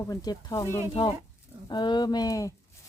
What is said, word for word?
เพิ่นเจ็บท้องลงท้องเออแม่